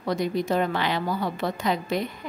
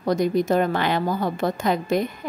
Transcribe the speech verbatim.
ওদের ভিতরে মায়া মহব্বত থাকবে